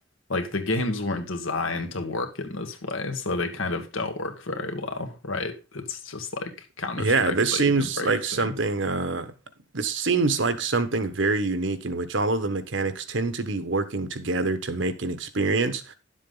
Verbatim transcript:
Like the games weren't designed to work in this way, so they kind of don't work very well, right? It's just like Yeah, Counter-Strike, this but you can seems break like things. something uh this seems like something very unique in which all of the mechanics tend to be working together to make an experience.